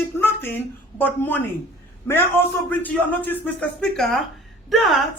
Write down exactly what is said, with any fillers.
nothing but money. May I also bring to your notice, Mister Speaker, that